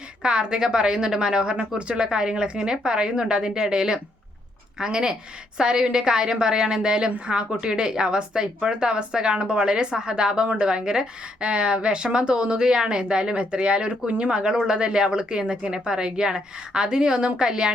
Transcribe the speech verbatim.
കാർത്തിക പറയുന്നുണ്ട്, മനോഹറിനെ കുറിച്ചുള്ള കാര്യങ്ങളൊക്കെ ഇങ്ങനെ പറയുന്നുണ്ട് അതിൻ്റെ ഇടയിൽ. അങ്ങനെ സരയുവിൻ്റെ കാര്യം പറയുകയാണ്. എന്തായാലും ആ കുട്ടിയുടെ അവസ്ഥ, ഇപ്പോഴത്തെ അവസ്ഥ കാണുമ്പോൾ വളരെ സഹതാപമുണ്ട്, ഭയങ്കര വിഷമം തോന്നുകയാണ്. എന്തായാലും എത്രയായാലും ഒരു കുഞ്ഞു മകളുള്ളതല്ലേ അവൾക്ക് എന്നൊക്കെ ഇങ്ങനെ പറയുകയാണ്. അതിനെയൊന്നും കല്യാണി